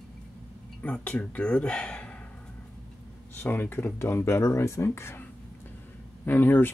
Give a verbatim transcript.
Not too good. Sony could have done better, I think. And here's